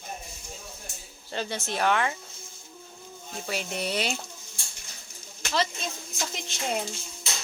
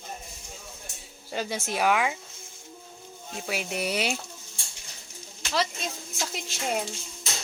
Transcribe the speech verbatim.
Sa loob ng C R. Hindi pwede. What if sa kitchen?